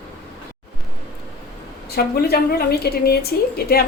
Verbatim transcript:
সবগুলো জাম রোল আমি কেটে নিয়েছি। কেটে